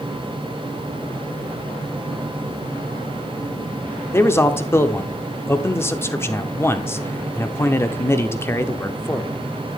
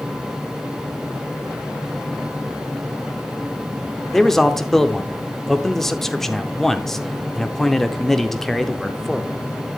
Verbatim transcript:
They resolved to build one, opened the subscription at once, and appointed a committee to carry the work forward.